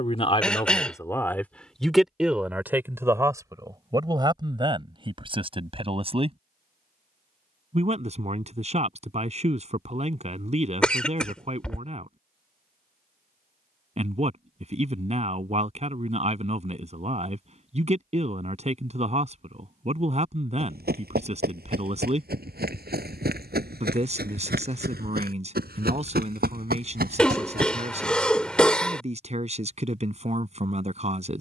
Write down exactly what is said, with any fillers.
Irina Ivanovna is alive, you get ill and are taken to the hospital. What will happen then? He persisted pitilessly. We went this morning to the shops to buy shoes for Polenka and Lida, for theirs are quite worn out. And what if even now, while Katerina Ivanovna is alive, you get ill and are taken to the hospital? What will happen then? He persisted pitilessly. Of this and the successive moraines, and also in the formation of successive terraces. Some of these terraces could have been formed from other causes.